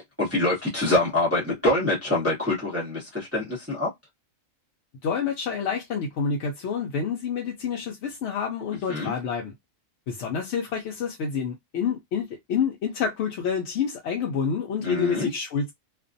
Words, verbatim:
Und wie läuft die Zusammenarbeit mit Dolmetschern bei kulturellen Missverständnissen ab? Dolmetscher erleichtern die Kommunikation, wenn sie medizinisches Wissen haben und Mhm. neutral bleiben. Besonders hilfreich ist es, wenn sie in, in, in, in interkulturellen Teams eingebunden und Mhm. regelmäßig geschult